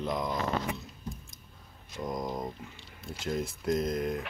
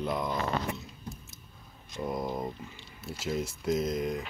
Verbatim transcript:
la uh, ce este